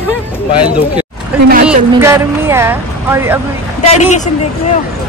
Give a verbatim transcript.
गर्मी है और अब डेडिकेशन देख रहे हो।